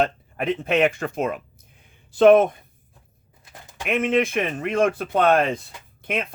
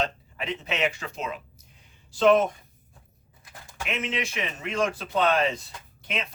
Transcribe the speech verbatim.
I didn't pay extra for them. So, ammunition, reload supplies, can't